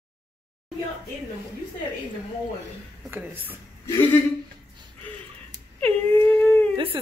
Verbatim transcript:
In the, you said in the morning. Look at this. This is